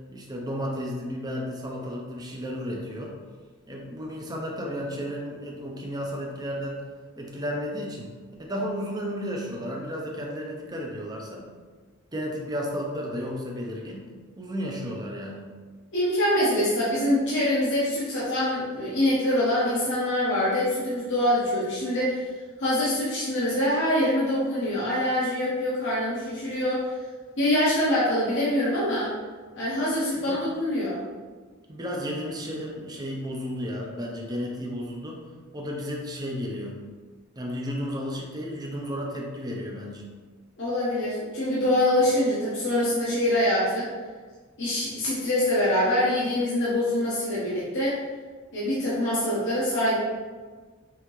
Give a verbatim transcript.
işte domatesli, biberli, salatalıklı bir şeyler üretiyor. E, bu insanlar tabii yani çevrenin et, o kimyasal etkilerden etkilenmediği için e, daha uzun ömürlü yaşıyorlar. Hani biraz da kendilerine dikkat ediyorlarsa, genetik bir hastalıkları da yoksa belirgin, uzun yaşıyorlar yani. İmkan meselesi tabii. Bizim çevremizde hep süt satan, inekler olan insanlar vardı. Hep sütümüz doğal içiyorduk. Şimdi hazır süt içinde mesela her yerime dokunuyor. Alerji yapıyor, karnım şişiriyor. Ya yaşla alakalı bilemiyorum ama yani hazır süt bana dokunuyor. Biraz yediğimiz şeyin şeyi bozuldu ya. Bence genetiği bozuldu. O da bize şey geliyor. Yani vücudumuz alışık değil, vücudumuz ona tepki veriyor bence. Olabilir. Çünkü doğal alışınca tabii sonrasında şehir hayatı, iş, stresle beraber yediğimizin de bozulmasıyla birlikte bir takım hastalıklara sahip